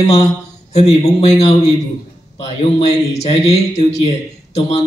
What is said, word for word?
mà hơi bị mong mai ngao ibu, bà yong mai i trái cái tiêu kia, tôm ăn